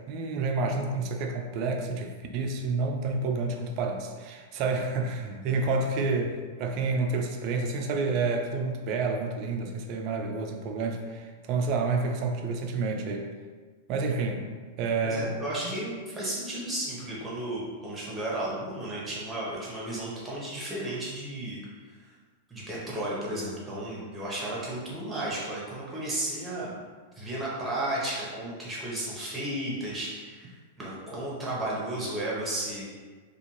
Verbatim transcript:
Hum, já imagino como isso aqui é complexo, difícil e não tão empolgante quanto parece, sabe? Enquanto que, para quem não teve essa experiência, assim, sabe, é tudo muito belo, muito lindo, assim, sabe, maravilhoso, empolgante. Então, sei lá, uma reflexão que eu tive recentemente aí. Mas, enfim, Mas é, eu é... acho que faz sentido sim, porque quando, como quando eu era aluno, né, tinha uma, eu tinha uma visão totalmente diferente de, de petróleo, por exemplo. Então, eu achava aquilo tudo mágico. Aí, quando eu comecei a ver na prática como que as coisas são feitas, né, quão trabalhoso é você